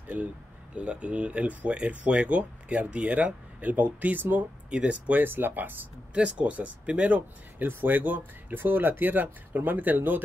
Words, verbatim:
el, el, el, el fuego que ardiera, el bautismo y después la paz. Tres cosas. Primero, el fuego. El fuego de la tierra, normalmente en el Nuevo